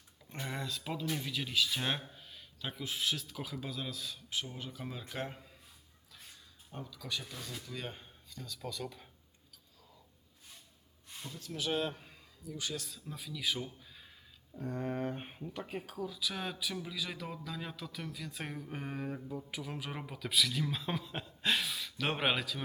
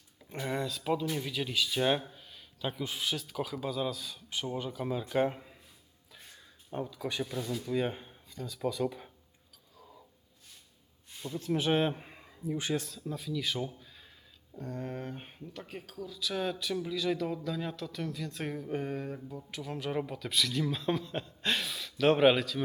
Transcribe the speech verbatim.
Spodu nie widzieliście. Tak już wszystko, chyba zaraz przełożę kamerkę. Autko się prezentuje w ten sposób. Powiedzmy, że już jest na finiszu. No takie kurczę, czym bliżej do oddania, to tym więcej jakby odczuwam, że roboty przy nim mam. Dobra, lecimy.